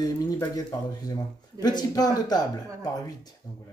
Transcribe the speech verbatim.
Des mini baguettes, pardon, excusez-moi. Petit pain de table, voilà. Par huit. Donc voilà.